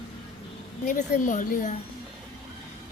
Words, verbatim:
นี่เป็นหมอเรือ